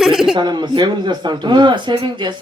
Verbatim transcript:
saving చేస్తా saving చేస్తా